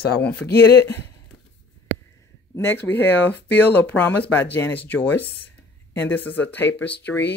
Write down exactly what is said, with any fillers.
so I won't forget it. Next, we have Feel a Promise by Janis Joyce. And this is a tapestry.